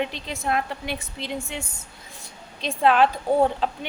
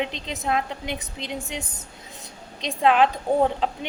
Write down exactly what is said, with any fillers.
के साथ अपने एक्सपीरियंसेस के साथ और अपने